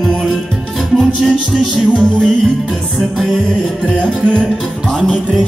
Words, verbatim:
Muncește și uită să petreacă, anii trec